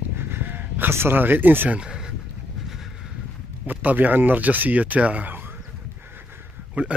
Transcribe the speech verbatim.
خسرها غير الانسان بالطبيعه النرجسيه تاعه.